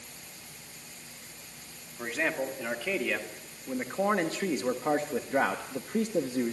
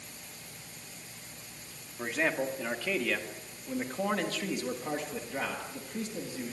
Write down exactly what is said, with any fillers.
For example, in Arcadia, when the corn and trees were parched with drought, the priest of Zeus